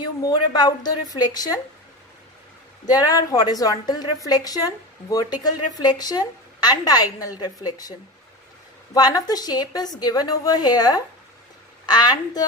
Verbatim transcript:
you more about the reflection. There are horizontal reflection, vertical reflection and diagonal reflection. One of the shape is given over here and the